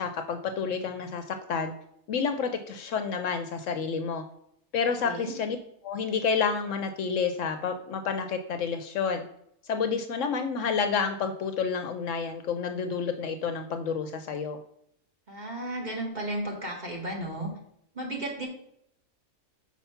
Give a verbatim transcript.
kapag patuloy kang nasasaktan bilang proteksyon naman sa sarili mo. Pero sa Okay. Kristyanismo, hindi kailangang manatili sa pa- mapanakit na relasyon. Sa Budismo naman, mahalaga ang pagputol ng ugnayan kung nagdudulot na ito ng pagdurusa sa'yo. Ah, ganun pala yung pagkakaiba, no? Mabigat din